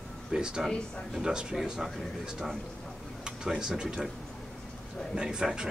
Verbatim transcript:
based on industry. It's not going to be based on twentieth century type manufacturing.